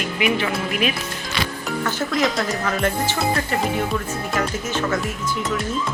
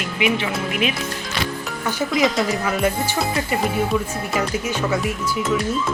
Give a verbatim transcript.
দেখবেন জন্মদিনের। আশা করি আপনাদের ভালো লাগবে। ছোট্ট একটা ভিডিও করেছি বিকাল থেকে, সকাল থেকে কিছুই করিনি।